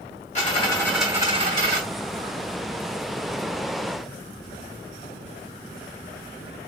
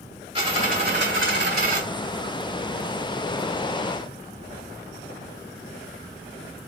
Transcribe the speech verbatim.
(no speech)